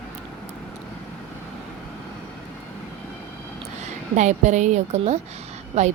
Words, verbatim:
diaper area ഒക്കെ ഒന്ന്